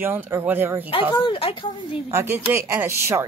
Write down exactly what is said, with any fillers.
Jones or whatever he calls I call him. I call him Davy Jones. I can say and a shark.